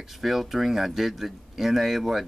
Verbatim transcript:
filtering. I did the enable. I